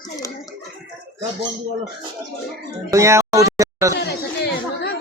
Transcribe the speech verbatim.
तो यहाँ